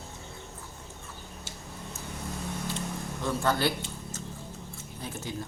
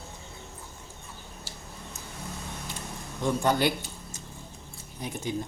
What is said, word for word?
เพิ่มทัดเล็กให้กระถินนะ